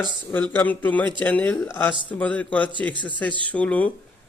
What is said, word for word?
Welcome to my channel. আজ তোমাদের করাচ্ছি এক্সারসাইজ ষোলো।